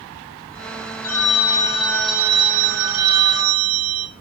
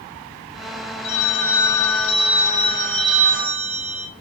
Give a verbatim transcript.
(no speech)